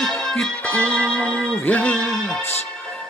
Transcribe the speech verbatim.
i powiedz,